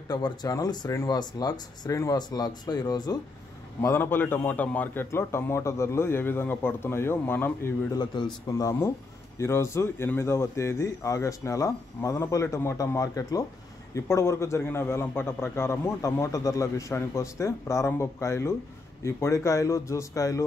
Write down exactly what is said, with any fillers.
Our channel Srinivas lakhs Srinivas lakhs లో ఈ రోజు మదనపల్లి టమోటా మార్కెట్ లో టమోటా ధరలు ఏ విధంగా పడుతున్నాయో మనం ఈ వీడియోలో తెలుసుకుందాము। ఈ రోజు ఎనిమిదవ తేదీ ఆగస్ట్ నెల మదనపల్లి టమోటా మార్కెట్ లో ఇప్పటివరకు జరిగిన వేలంపాట ప్రకారము టమోటా ధరల విషయానికి వస్తే ప్రారంభ కాయలు ఈ పొడి కాయలు జ్యూస్ కాయలు